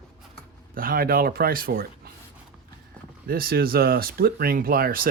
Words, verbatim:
the high dollar price for it. This is a split ring plier set.